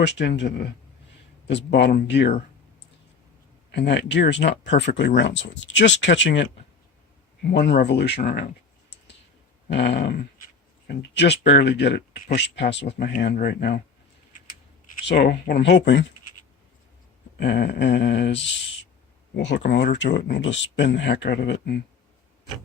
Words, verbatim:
pushed into the this bottom gear, and that gear is not perfectly round, so it's just catching it one revolution around. Um, and just barely get it to push past with my hand right now. So what I'm hoping uh, is we'll hook a motor to it and we'll just spin the heck out of it and